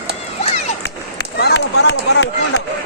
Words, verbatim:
Páralo, páralo, páralo, ponlo.